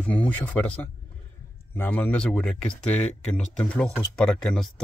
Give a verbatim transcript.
mucha fuerza. Nada más me aseguré que esté, que no estén flojos para que no